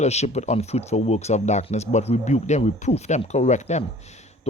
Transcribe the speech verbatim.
fellowship with unfruitful works of darkness, but rebuke them, reproof them, correct them.